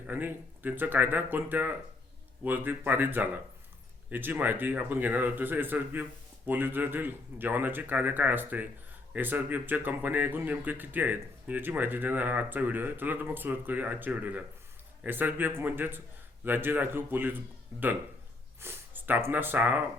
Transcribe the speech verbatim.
आणि त्यांचा कायदा कोणत्या वरती पारित झाला याची माहिती आपण घेणार आहोत. तसं S R P F police दलातील जवानाचे कार्य काय असते, एस आर पी एफच्या कंपन्या एकूण नेमके किती आहेत याची माहिती देणार हा आजचा व्हिडिओ आहे. चला तर मग सुरुवात करूया आजच्या व्हिडिओला. एस आर पी एफ म्हणजेच राज्य राखीव पोलीस दल. स्थापना सहा